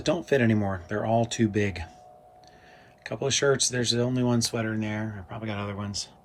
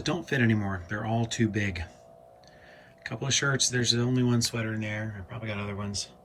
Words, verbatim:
don't fit anymore. They're all too big. A couple of shirts, there's only one sweater in there. I probably got other ones.